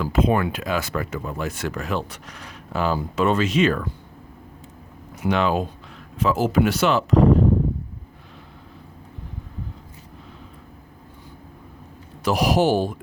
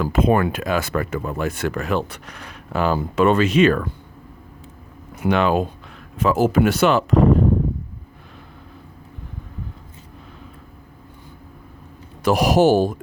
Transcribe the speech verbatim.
important aspect of a lightsaber hilt. Um, but over here, now if I open this up, the hole